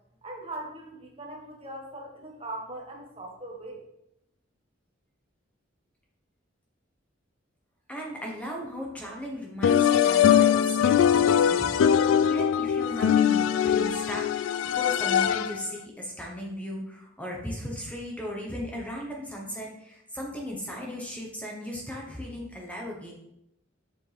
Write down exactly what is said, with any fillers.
and help you reconnect with yourself in a calmer and softer way. And I love how traveling reminds you that life is still moving. Even if you have been feeling stuck, because the moment you see a stunning view or a peaceful street or even a random sunset, something inside you shifts and you start feeling alive again.